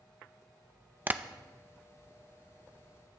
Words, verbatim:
(no speech)